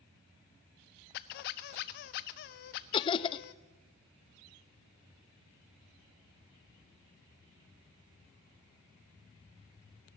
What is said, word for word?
(no speech)